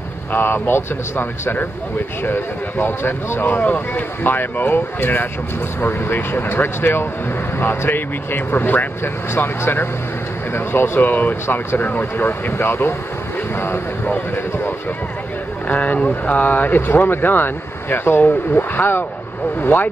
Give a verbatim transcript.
Uh, Maltan Islamic Center, which uh, is in Maltan, so I M O, International Muslim Organization in Rexdale. Uh, today we came from Brampton Islamic Center, and then there's also Islamic Center in North York, Imdadul, uh, involved in it as well. So. And uh, it's Ramadan, yes. So how, why